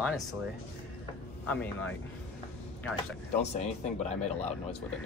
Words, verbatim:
Honestly, I mean, like, gosh, like, don't say anything, but I made a loud noise with it.